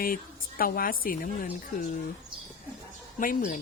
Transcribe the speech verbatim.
ในตะวาสีน้ำเงินคือไม่เหมือน